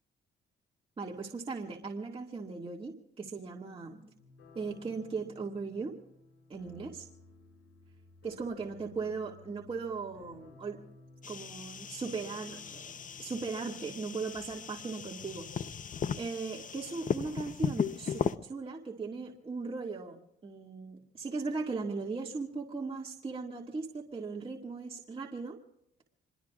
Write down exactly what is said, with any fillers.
Vale, pues justamente hay una canción de Joji que se llama eh, Can't Get Over You en inglés, que es como que no te puedo, no puedo como superar, superarte, no puedo pasar página contigo. Eh, que es un, una canción súper chula que tiene un rollo. Mmm, sí que es verdad que la melodía es un poco más tirando a triste, pero el ritmo es rápido